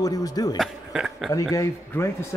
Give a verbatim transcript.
what he was doing. And he gave great